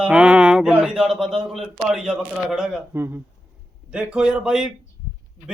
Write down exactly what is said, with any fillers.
ਹਾਂ ਦਿਹਾੜੀਦਾਰ ਬੰਦਾ ਕੋਲੇ ਪਹਾੜੀ ਜਾ ਬੱਕਰਾ ਖੜਾਗਾ। ਦੇਖੋ ਯਾਰ ਬਾਈ